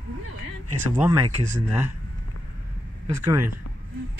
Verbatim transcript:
It's a one makers in there. Let's go in.